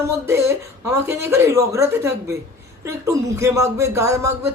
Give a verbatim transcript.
মধ্যে আমাকে নিয়ে খালি রগড়াতে থাকবে, একটু মুখে মাখবে, গায়ে মাখবে,